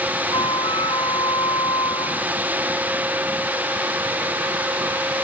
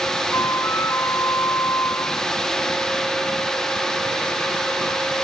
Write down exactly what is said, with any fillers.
(no speech)